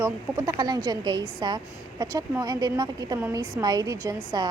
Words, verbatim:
So, pupunta ka lang dyan guys sa ka-chat mo and then makikita mo may smiley dyan sa